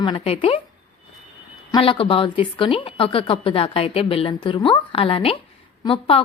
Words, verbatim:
మనకైతే మళ్ళీ ఒక బౌల్ తీసుకొని ఒక కప్పు దాకా అయితే బెల్లం తురుము, అలానే ముప్పావు